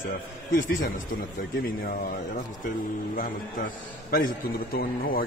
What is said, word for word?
kuidas te iseenesest tunnete, Kevin ja, ja Rasmus, teil vähemalt päriselt tundub, et on hooaeg